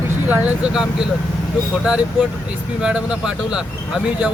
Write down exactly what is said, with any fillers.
पिशवी घालण्याचं काम केलं. तो खोटा रिपोर्ट एस पी मॅडमना पाठवला. आम्ही जेव्हा